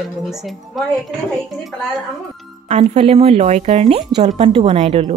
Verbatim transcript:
আনফালে মই লয় কাৰণে জলপানটো বনাই ললো